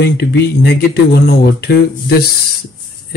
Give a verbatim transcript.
going to be negative one over two. This